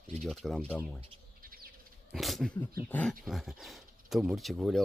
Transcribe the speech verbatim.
идет к нам домой. То Мурчик гулял.